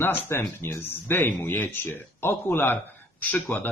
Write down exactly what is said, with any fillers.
Następnie zdejmujecie okular, przykładacie